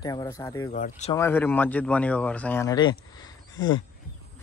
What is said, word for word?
त्यहाँबाट साथीको घर छेउमा फेरि मस्जिद बनेको घर छ यहाँनिर ए